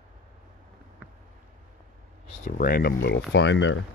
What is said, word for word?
Just a random little find there.